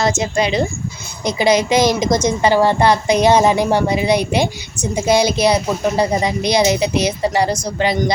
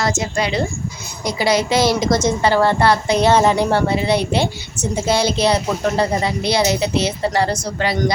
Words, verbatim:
చెప్పాడు. ఇక్కడైతే ఇంటికి వచ్చిన తర్వాత అత్తయ్య అలానే మా మరిది అయితే చింతకాయలకి పొట్టు ఉంటుంది కదండి, అదైతే తీస్తున్నారు శుభ్రంగా.